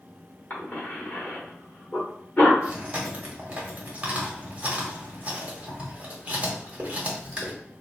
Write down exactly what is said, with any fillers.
(no speech)